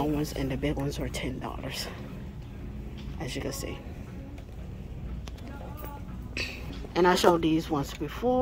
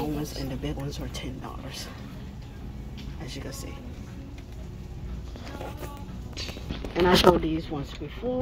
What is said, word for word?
small ones and the big ones were ten dollars, as you can see. And I showed these ones before.